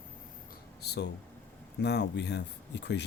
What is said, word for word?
So now we have equation